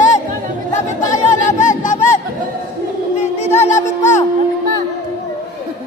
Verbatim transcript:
Lapit tayo, lapit, lapit! Dito, lapit pa!